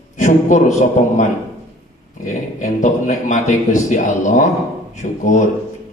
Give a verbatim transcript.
syukur sapa man nggih entuk nikmate Gusti Allah syukur